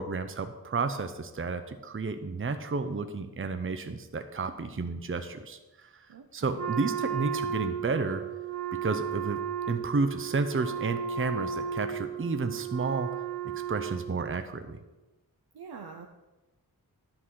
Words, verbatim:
programs help process this data to create natural looking animations that copy human gestures. So these techniques are getting better because of the improved sensors and cameras that capture even small expressions more accurately. Yeah.